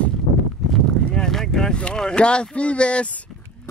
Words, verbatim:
Yeah, not Guy Fives. Guy Fives.